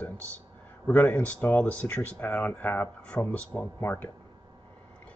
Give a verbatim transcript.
instance, we're going to install the Citrix add-on app from the Splunk Market.